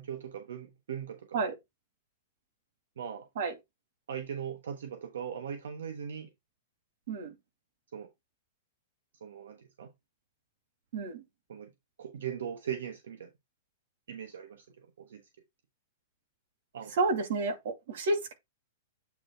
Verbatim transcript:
境とか文文化とか、はい。まあ、はい。相手の立場とかをあまり考えずに、うん。そのその、なんていうんですか、うん。この、こ言動を制限するみたいなイメージありましたけど、押し付けっていう。あ、そうですね、お押し付け